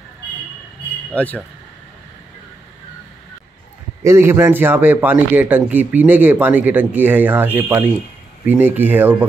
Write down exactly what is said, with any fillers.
अच्छा, ये देखिए फ्रेंड्स, यहाँ पे पानी के टंकी, पीने के पानी की टंकी है, यहाँ से पानी पीने की है। और